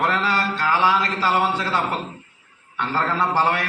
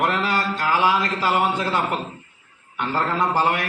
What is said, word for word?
ఎవరైనా కాలానికి తల వంచక తప్పదు. అందరికన్నా బలమైన